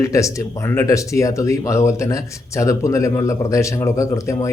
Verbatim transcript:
test മണ്ണ് test ചെയ്യാത്തതും അതുപോലെ തന്നെ ചതുപ്പ് നിലമുള്ള പ്രദേശങ്ങളൊക്കെ കൃത്യമായി